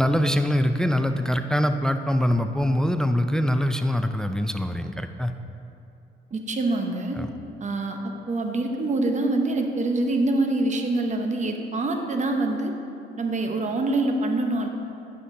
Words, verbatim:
நல்ல விஷயங்களும் இருக்கு. நல்லது கரெக்ட்டான பிளாட்ஃபார்ம்ல நம்ம போம்போது, நம்மளுக்கு நல்ல விஷயமும் நடக்குது அப்படின்னு சொல்ல வரீங்க. கரெக்ட்டா? நிச்சயமாங்க. அ. ஆ அப்போ அப்படி இருக்கும்போது தான் வந்து எனக்கு தெரிஞ்சது, இந்த மாரி விஷயங்கள்ல வந்து எ பார்த்து தான் வந்து நம்ப ஒரு ஆன்லைன்ல பண்ணணும்